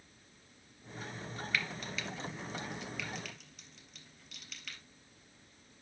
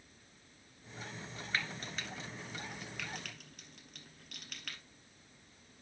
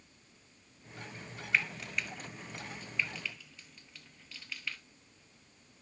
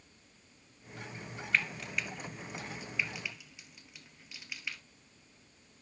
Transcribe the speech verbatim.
(no speech)